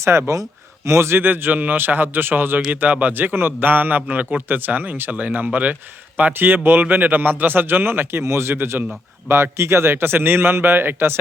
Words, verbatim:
এবং মসজিদের জন্য সাহায্য সহযোগিতা বা যে কোনো দান আপনারা করতে চান ইনশাল্লাহ এই নাম্বারে পাঠিয়ে বলবেন এটা মাদ্রাসার জন্য নাকি মসজিদের জন্য বা কি কাজে, একটা আছে নির্মাণ ব্যয়, একটা আছে